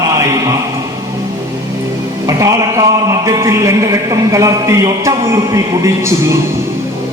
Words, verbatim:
പട്ടാളക്കാർ മദ്യത്തിൽ എന്റെ രക്തം കലർത്തി ഒറ്റ വീർപ്പിൽ കുടിച്ചു തീർത്തു.